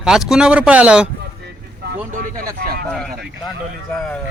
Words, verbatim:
आज कुणावर पळाला?